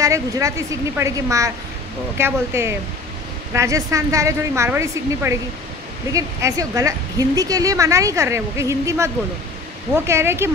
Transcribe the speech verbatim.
तारे गुजराती सीखनी पड़ेगी, मार क्या बोलते हैं राजस्थान तारे थोड़ी मारवाड़ी सीखनी पड़ेगी। लेकिन ऐसे गलत हिंदी के लिए मना नहीं कर रहे वो कि हिंदी मत बोलो, वो कह रहे कि